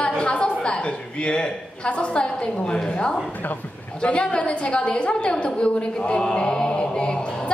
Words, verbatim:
다섯 살. 위에. 다섯 살 때인 것 같아요. 왜냐면은 제가 네 살 때부터 무용을 했기 때문에. 네.